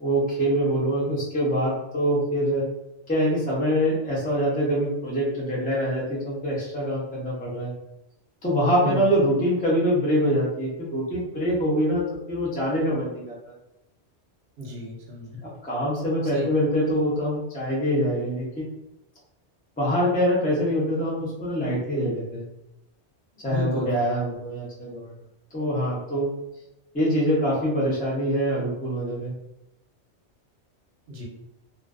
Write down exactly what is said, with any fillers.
वो खेल मैं बोलूँगा कि उसके बाद तो फिर क्या है कि समय ऐसा हो जाता है, कभी प्रोजेक्ट डेडलाइन आ जाती है तो हमको एक्स्ट्रा काम करना पड़ रहा है। तो वहाँ पे ना जो हुँ। रूटीन कभी-कभी ब्रेक हो जाती है, फिर रूटीन ब्रेक हो गई ना तो फिर वो जाने का मन नहीं करता। जी, समझा। अब काम से हमें सही पैसे मिलते हैं तो वो तो हम चाहेंगे ही जाएँगे, लेकिन बाहर क्या है ना, पैसे नहीं मिलते तो हम उसको ना लाइटली ले लेते हैं। चाहे वो बिल्कुल। व्यायाम हो या चाहे दौड़ना। तो हाँ, तो ये चीज़ें काफ़ी परेशानी है अनुकूल होने में। जी।